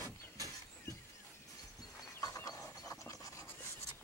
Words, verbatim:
(no speech)